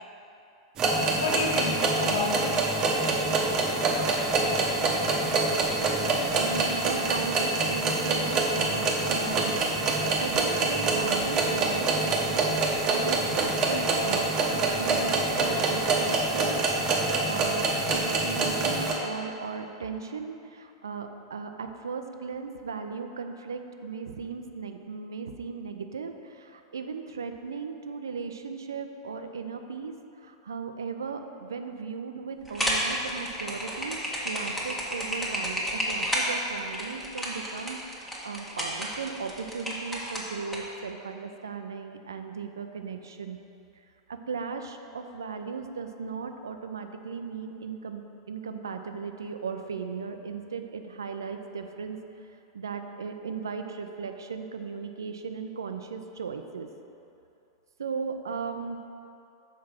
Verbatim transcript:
or tension. Uh, uh, at first glance, value conflict may seems neg- may seem negative, even threatening to relationship or inner peace. However, when viewed with awareness and maturity, clashes over val- uh, clashes of values can become uh, powerful opportunities for growth, self-understanding, and deeper connection. A clash of values does not automatically mean incom- incompatibility or failure. Instead, it highlights difference that uh, invite reflection, communication, and conscious choices. So, um,